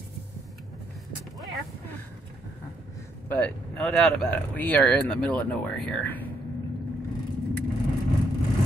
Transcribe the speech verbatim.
Where? But no doubt about it, we are in the middle of nowhere here.